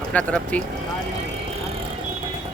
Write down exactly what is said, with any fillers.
આપણા તરફથી